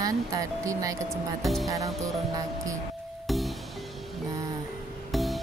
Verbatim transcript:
Tadi naik ke jembatan, sekarang turun lagi.